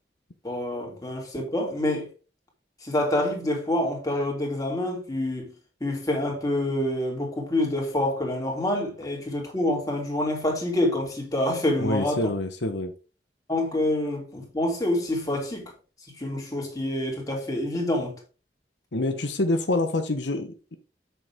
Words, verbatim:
Bon, ben, je sais pas, mais si ça t'arrive des fois en période d'examen, tu, tu fais un peu beaucoup plus d'efforts que la normale et tu te trouves en fin de journée fatigué, comme si tu as fait le Oui, c'est marathon. vrai, c'est vrai. Donc, euh, penser aussi fatigue, c'est une chose qui est tout à fait évidente. Mais tu sais, des fois, la fatigue, je,